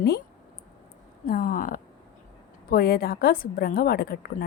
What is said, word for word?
ని పోయేదాకా శుభ్రంగా వడగట్టుకున్నాను.